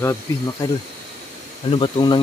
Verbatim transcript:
Grabe mga kaidol. Ano ba itong nangyari?